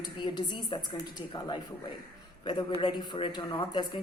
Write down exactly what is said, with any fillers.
to be a disease that's going to take our life away. Whether we're ready for it or not, there's going